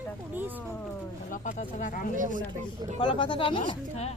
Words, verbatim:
কলা পাতাটা রাখলে কলা পাতাটা আনিস? হ্যাঁ।